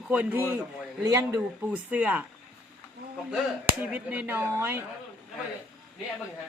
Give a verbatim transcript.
คนที่เลี้ยงดูปูเสื้อชีวิตน้อยๆ